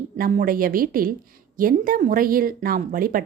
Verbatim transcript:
நம்முடைய வீட்டில் எந்த முறையில் நாம் வழிபட்டால்